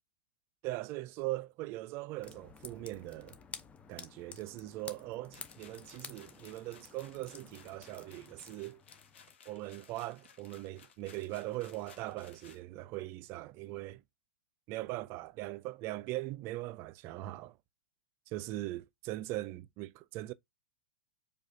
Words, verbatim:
对啊，所以说会有的时候会有种负面的感觉，就是说，哦，你们其实你们的工作是提高效率，可是我们花我们每每个礼拜都会花大半的时间在会议上，因为没有办法两方两边没有办法瞧好，就是真正 rec 真正